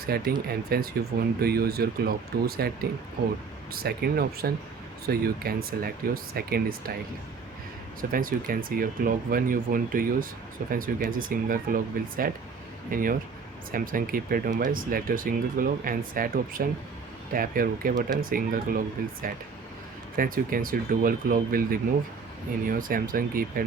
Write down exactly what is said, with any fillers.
setting and once you want to use your clock two setting or second option, so you can select your second style. So once you can see your clock one you want to use, so once you can see single clock will set in your Samsung keypad mobile. Select your single clock and set option, tap your OK button, single clock will set. Friends, you can see dual clock will remove in your Samsung keypad